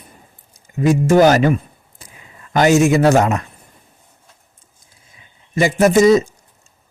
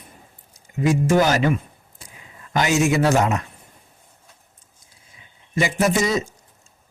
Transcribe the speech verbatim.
വിദ്വാനും ആയിരിക്കുന്നതാണ്. ലഗ്നത്തിൽ